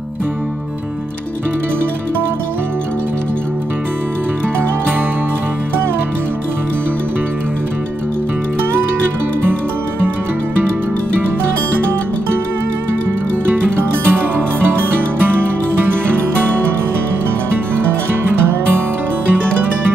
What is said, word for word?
(no speech)